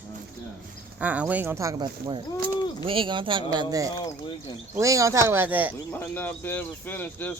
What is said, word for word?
Uh-uh, we ain't gonna talk about the work. We ain't gonna talk about that. We ain't gonna talk about that. We might not be able to finish this